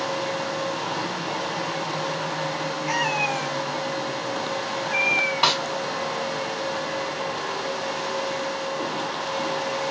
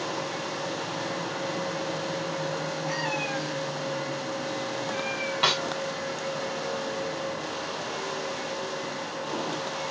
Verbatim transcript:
(no speech)